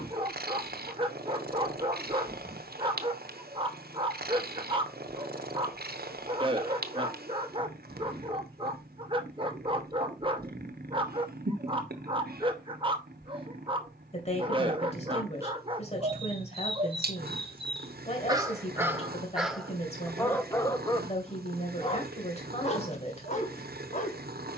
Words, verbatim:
That they pair are distinguished, for such twins have been seen. Why else does he blush for the fact he commits no murder, though he be never afterwards conscious of it?